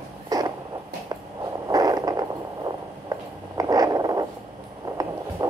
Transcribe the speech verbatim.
(no speech)